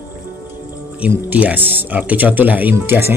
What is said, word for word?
Imtiaz. Okay चौथुला Imtiaz है